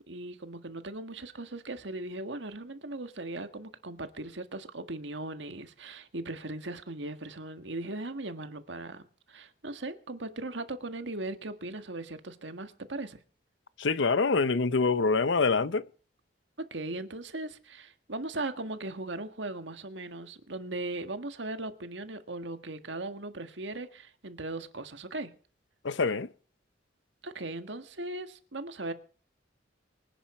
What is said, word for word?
y como que no tengo muchas cosas que hacer y dije, bueno, realmente me gustaría como que compartir ciertas opiniones y preferencias con Jefferson y dije, déjame llamarlo para, no sé, compartir un rato con él y ver qué opina sobre ciertos temas, ¿te parece? Sí, claro, no hay ningún tipo de problema, adelante. Ok, entonces vamos a como que jugar un juego más o menos donde vamos a ver la opinión o lo que cada uno prefiere entre dos cosas, ¿ok? Está bien. Ok, entonces vamos a ver.